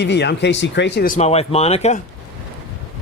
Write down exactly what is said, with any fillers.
I'm Casey Crazy. This is my wife, Monica.